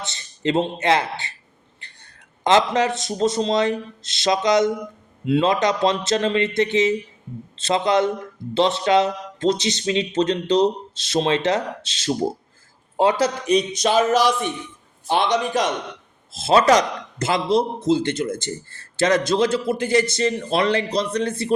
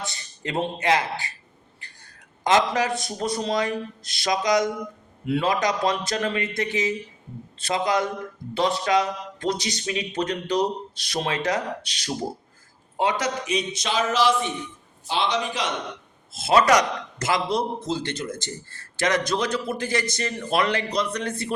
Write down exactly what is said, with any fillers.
এবং এক। আপনার শুভ সময় সকাল নটা পঞ্চান্ন মিনিট থেকে সকাল দশটা পঁচিশ মিনিট পর্যন্ত সময়টা শুভ। অর্থাৎ এই চার রাশি আগামীকাল হঠাৎ ভাগ্য খুলতে চলেছে। যারা যোগাযোগ করতে চাইছেন, অনলাইন কনসালটেন্সি